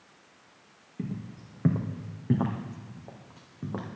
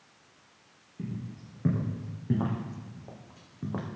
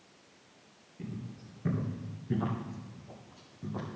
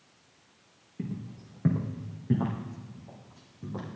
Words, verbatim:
(no speech)